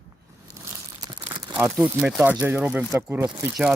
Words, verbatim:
А тут ми також робимо таку розпечатку.